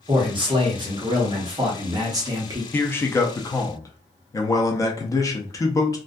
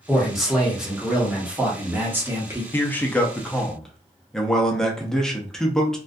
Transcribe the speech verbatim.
Oregon slaves and guerrilla men fought in mad stampede. Here she got becalmed, and while in that condition, two boats